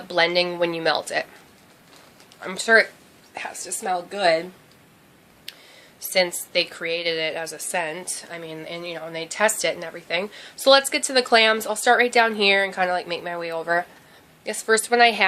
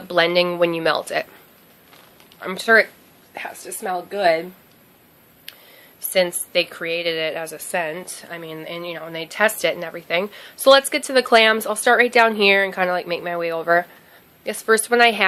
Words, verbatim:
blending when you melt it. I'm sure it has to smell good since they created it as a scent. I mean, and you know, and they test it and everything. So let's get to the clams. I'll start right down here and kind of like make my way over. This first one I have